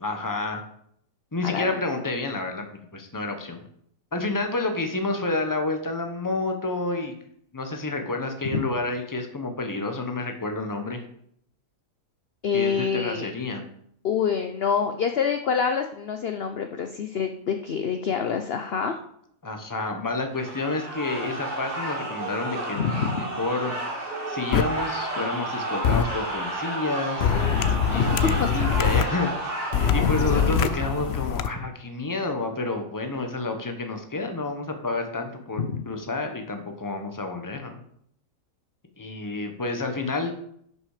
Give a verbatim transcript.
Ajá. Ni siquiera Caray. pregunté bien, la verdad, porque pues no era opción. Al final, pues lo que hicimos fue dar la vuelta a la moto y no sé si recuerdas que hay un lugar ahí que es como peligroso, no me recuerdo el nombre, que es de Eh, terracería. uy, no, ya sé de cuál hablas, no sé el nombre, pero sí sé de qué, de qué hablas, ajá. Ajá, va, la cuestión es que esa parte nos recomendaron de que mejor si íbamos, fuéramos escoltados por policías y que, y pues nosotros nos quedamos como, ah, qué miedo, va, pero bueno, esa es la opción que nos queda, no vamos a pagar tanto por cruzar y tampoco vamos a volver, ¿no? Y pues al final